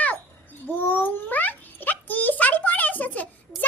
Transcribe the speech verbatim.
বৌমা এটা কি শাড়ি পরে এসেছে?